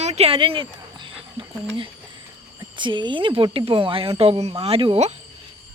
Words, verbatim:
ചേട്ടൻ കുഞ്ഞ് ചെയിന് പൊട്ടിപ്പോവായോ ടോപ്പ് മാറുമോ?